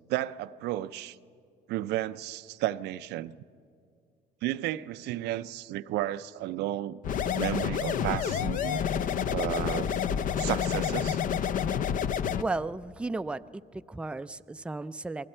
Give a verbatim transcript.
That approach prevents stagnation. Do you think resilience requires a long memory of past uh, successes? Well, you know what? It requires some select